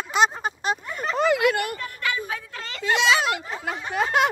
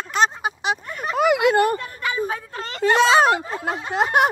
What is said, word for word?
Oh, you know. Yeah.